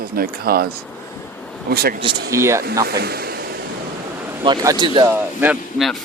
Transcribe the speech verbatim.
There's no cars. I wish I could just hear nothing. Like I did uh, Mount Mount